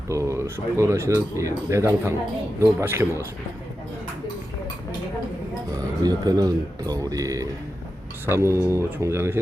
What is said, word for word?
또 스포러시는 이 내장탕 너무 맛있게 먹었습니다. 어, 우리 옆에는 또 우리 사무총장이신